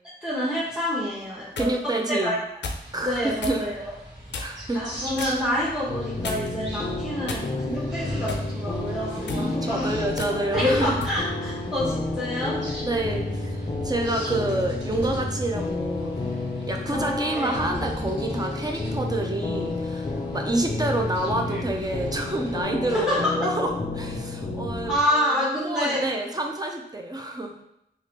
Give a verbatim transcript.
뜨는 헬창이에요. 근육돼지. 네, 맞아요. 아, 저는 나이 먹으니까 이제 남기는 근육돼지가 좋더라고요. 저도요, 저도요. 어, 진짜요? 네. 제가 그 용과 같이라고 야쿠자 게임을 하는데 거기 다 캐릭터들이 막 이십 대로 나와도 되게 좀 나이 들어 보이고 어, 아, 근데 네, 삼, 사십 대요.